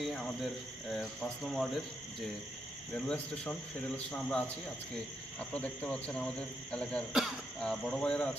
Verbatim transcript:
আমাদের পাঁচ নম্বর ওয়ার্ডের যে রেলওয়ে স্টেশন সেই রেলওয়ে স্টেশনে আমরা আছি। আজকে আপনারা দেখতে পাচ্ছেন আমাদের এলাকার বড় ভাইয়েরা